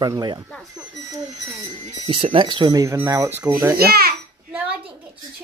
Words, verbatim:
friendly am. That's not my boyfriend. You sit next to him even now at school, don't you? Yeah! No, I didn't get to choose.